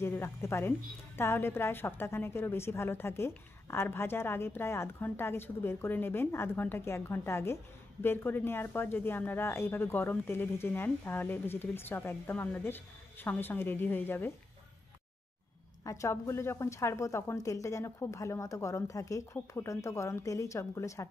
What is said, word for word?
ভেজে রাখতে পারেন, তাহলে প্রায় সপ্তাহখানেকেরও বেশি ভালো থাকে। আর ভাজার আগে প্রায় আধ ঘন্টা আগে শুধু বের করে নেবেন, আধ ঘন্টা কি এক ঘন্টা আগে বের করে নেওয়ার পর যদি আপনারা এইভাবে গরম তেলে ভেজে নেন তাহলে ভেজিটেবল চপ একদম আপনাদের সঙ্গে সঙ্গে রেডি হয়ে যাবে। আর চপগুলো যখন ছাড়বো তখন তেলটা যেন খুব ভালো মতো গরম থাকে, খুব ফুটন্ত গরম তেলেই চপগুলো ছাড়